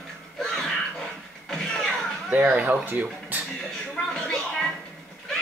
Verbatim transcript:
There, I helped you.